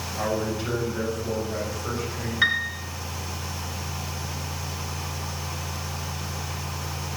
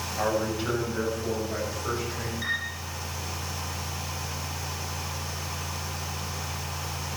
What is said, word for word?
Our return, therefore, by the first train